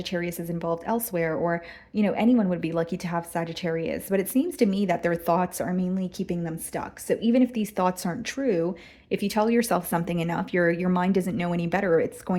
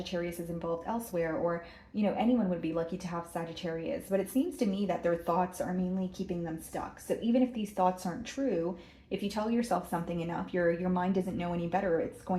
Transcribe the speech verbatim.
Sagittarius is involved elsewhere, or, you know, anyone would be lucky to have Sagittarius. But it seems to me that their thoughts are mainly keeping them stuck. So even if these thoughts aren't true, if you tell yourself something enough, your your mind doesn't know any better. It's going